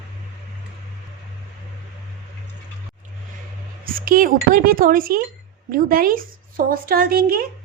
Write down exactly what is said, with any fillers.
इसके ऊपर भी थोड़ी सी ब्लूबेरी सॉस डाल देंगे।